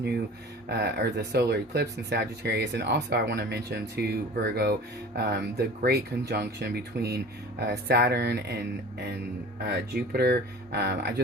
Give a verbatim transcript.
new uh, or the solar eclipse in Sagittarius. And also I want to mention to Virgo um, the great conjunction between uh, Saturn and and uh, Jupiter. um, I just